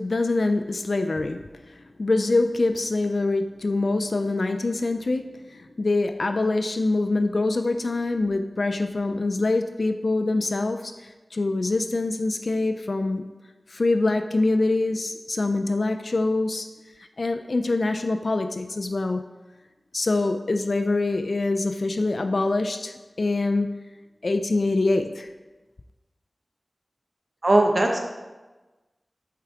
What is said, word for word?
doesn't end slavery. Brazil keeps slavery to most of the nineteenth century. The abolition movement grows over time with pressure from enslaved people themselves to resistance and escape from free black communities, some intellectuals, and international politics as well. So slavery is officially abolished in eighteen eighty-eight. Oh, that's